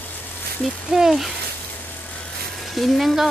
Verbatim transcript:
밑에 있는 거